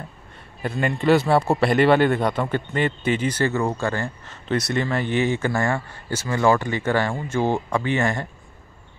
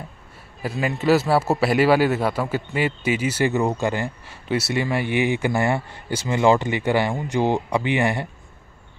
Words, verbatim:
रैनकुलस में आपको पहले वाले दिखाता हूँ कितने तेज़ी से ग्रो कर रहे हैं, तो इसलिए मैं ये एक नया इसमें लॉट लेकर आया हूँ जो अभी आया है।